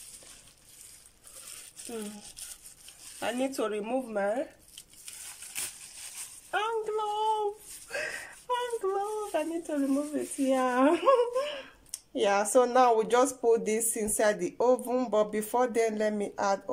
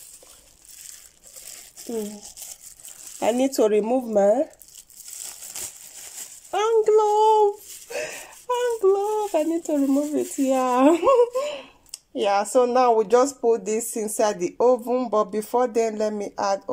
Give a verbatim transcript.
Hmm. I need to remove my hand glove. Hand glove. I need to remove it. Yeah. Yeah. So now we just put this inside the oven. But before then, let me add